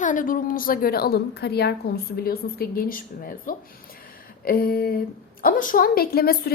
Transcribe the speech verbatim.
Kendi durumunuza göre alın. Kariyer konusu biliyorsunuz ki geniş bir mevzu. Ee, ama şu an bekleme süreci